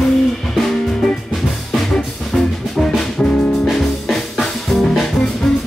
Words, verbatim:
(no speech)